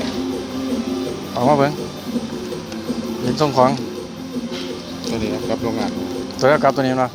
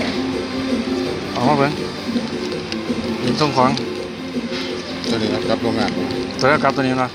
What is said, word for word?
ออกมาเบิ่งเห็นส่งของตัวนี้ครับกลับโรงงานตัวนี้กลับตัวนี้เนาะ